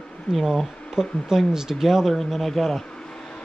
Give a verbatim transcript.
you know, putting things together, and then I gotta